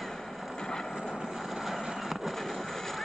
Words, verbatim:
(no speech)